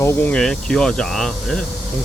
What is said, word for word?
허공에 기여하자. 예?